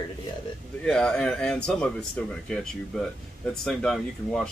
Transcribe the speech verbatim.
Of it. Yeah, and, and some of it's still going to catch you, but at the same time, you can wash